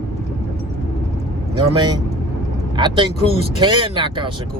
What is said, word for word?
You know what I mean? I think Cruz can knock out Shakur.